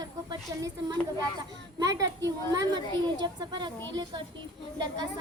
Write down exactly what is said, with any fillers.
को पर चलने से मन घबराता, मैं डरती हूँ, मैं मरती हूँ जब सफ़र अकेले करती हूँ। डर का